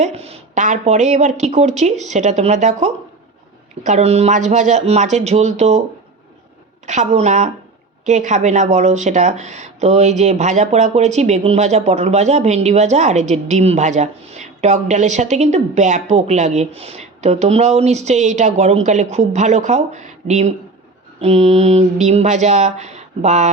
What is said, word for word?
তারপরে এবার কি করছি সেটা তোমরা দেখো, কারণ মাছ ভাজা মাছের ঝোল তো খাবো না, কে খাবে না বলো সেটা। তো এই যে ভাজা পোড়া করেছি, বেগুন ভাজা, পটল ভাজা, ভেন্ডি ভাজা আর এই যে ডিম ভাজা, টক ডালের সাথে কিন্তু ব্যাপক লাগে। তো তোমরাও নিশ্চয়ই এইটা গরমকালে খুব ভালো খাও, ডিম ডিম ভাজা বা